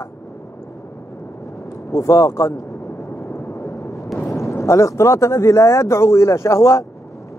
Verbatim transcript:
وفاقا. الاختلاط الذي لا يدعو إلى شهوة